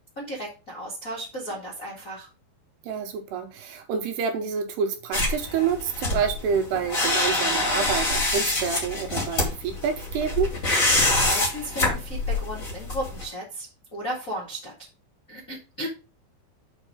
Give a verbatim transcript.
und direkten Austausch besonders einfach. Ja, super. Und wie werden diese Tools praktisch genutzt? Zum Beispiel bei gemeinsamer Arbeit an Kunstwerken oder beim Feedback geben? Meistens finden Feedbackrunden in Gruppenchats oder Foren statt.